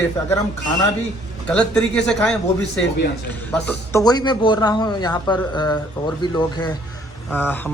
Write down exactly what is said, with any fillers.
अगर हम खाना भी गलत तरीके से खाएं वो भी सेफ है बस। तो, तो वही मैं बोल रहा हूँ, यहाँ पर और भी लोग हैं। हम